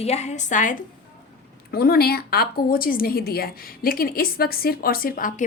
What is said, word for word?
दिया है, शायद उन्होंने आपको वो चीज़ नहीं दिया है, लेकिन इस वक्त सिर्फ और सिर्फ आपके